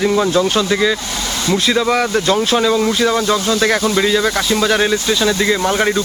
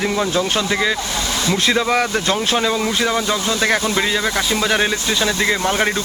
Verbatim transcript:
কাশিমগঞ্জ junction থেকে Murshidabad junction এবং Murshidabad junction থেকে এখন বেরিয়ে যাবে কাশিমবাজার রেল স্টেশনের দিকে মালগাড়ি।